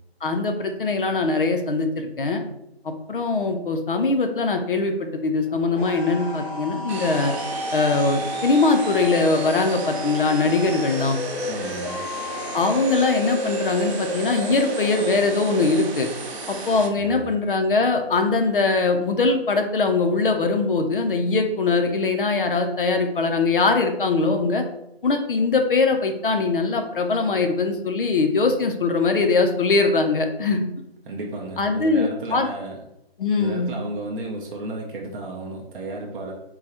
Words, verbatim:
அந்த பிரச்சனைலாம் நான் நெறைய சந்திச்சிருக்கேன். அப்புறம் இப்போ சமீபத்தில நான் கேள்விப்பட்டது இது சம்மந்தமா என்னன்னு பார்த்தீங்கன்னா, இந்த அ சினிமா துறையில வராங்க பார்த்தீங்களா? நடிகர்கள்லாம். ஆமாங்க. அவங்கலாம் என்ன பண்றாங்கன்னு பார்த்தீங்கன்னா, இயற்பெயர் வேற ஏதோ ஒண்ணு இருக்கு. அப்போ அவங்க என்ன பண்றாங்க, அந்தந்த முதல் படத்துல அவங்க உள்ள வரும்போது, அந்த இயக்குனர் இல்லைன்னா யாராவது தயாரிப்பாளர் அங்க யார் இருக்காங்களோ அவங்க, "உனக்கு இந்த பேர வைத்தா நீ நல்லா பிரபலமாயிருவன்னு" சொல்லி ஜோசியம் சொல்ற மாரி எதையாவது சொல்லிர்றாங்க. கண்டிப்பாங்க. அது அந்த நேரத்துல பாத் அந்த ம். நேரத்துல அவங்க வந்து இவங்க சொன்னத கேட்டு தான் ஆகணும். தயாரிப்பாளர்